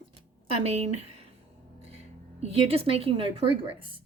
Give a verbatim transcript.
I mean, you're just making no progress.